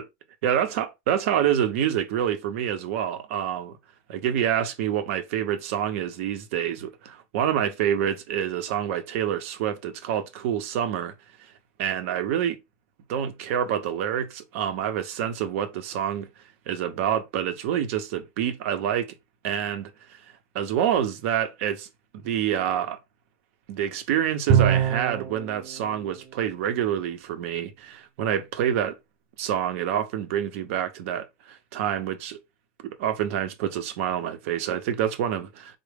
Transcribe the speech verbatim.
Yeah, that's how that's how it is with music, really, for me as well. Um, like if you ask me what my favorite song is these days, one of my favorites is a song by Taylor Swift. It's called "Cool Summer," and I really don't care about the lyrics. Um, I have a sense of what the song is about, but it's really just the beat I like, and as well as that, it's the uh, the experiences I had when that song was played regularly for me. When I play that song, it often brings me back to that time, which oftentimes puts a smile on my face. I think that's one of